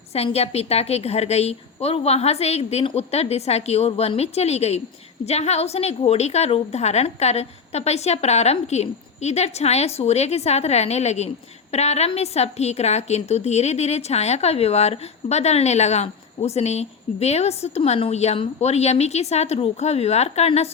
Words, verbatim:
संज्ञा पिता के घर गई और वहां से एक दिन उत्तर दिशा की ओर वन में चली गई, जहां उसने घोड़ी का रूप धारण कर तपस्या प्रारंभ की। इधर छाया सूर्य के साथ रहने लगी। प्रारंभ में सब ठीक रहा, किंतु धीरे धीरे छाया का व्यवहार बदलने लगा। उसने बेवसुत मनु, यम और यमी के साथ रूखा व्यवहार करना